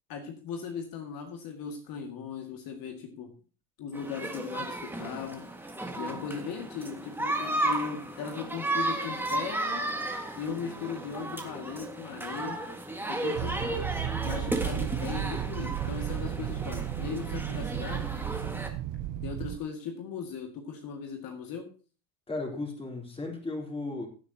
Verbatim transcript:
Aí, tipo, você visitando lá, você vê os canhões, você vê, tipo, os lugares que os soldados ficavam. E é uma coisa bem antiga. Tipo, e ela foi construída com ferro e uma mistura de óleo de baleia com areia. E aí, aí, galera? Tem outras coisas tipo museu. Tu costuma visitar museu? Cara, eu costumo, sempre que eu vou